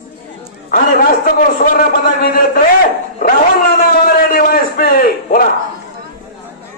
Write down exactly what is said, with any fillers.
आणि राष्ट्रकुल सुवर्ण पदक विजेते राहुल नाना वारेडी वायएसपी बोला.